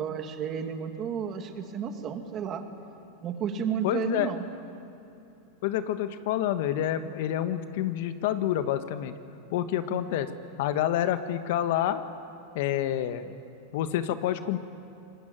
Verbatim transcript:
Eu achei ele muito, acho que sem noção, sei lá. Não curti muito Pois ele, não. é, pois é que eu tô te falando, ele é, ele é um filme de ditadura, basicamente. Porque o que acontece? A galera fica lá, é, você só pode